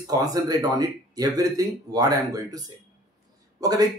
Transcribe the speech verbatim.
Concentrate on it, everything what I am going to say. ఒక వ్యక్తి